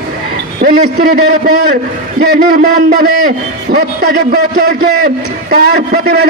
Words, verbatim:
ফিলিস্তিনিদের উপর যে নির্মমভাবে হত্যাযজ্ঞ চলছে তার প্রতিবাদ